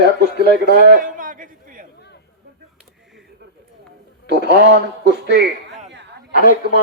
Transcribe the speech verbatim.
या कुस्तीला इकडे तुफान कुस्ती अनेक